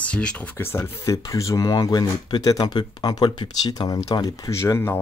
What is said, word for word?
Si, je trouve que ça le fait plus ou moins. Gwen est peut-être un peu un poil plus petite. En même temps, elle est plus jeune normalement.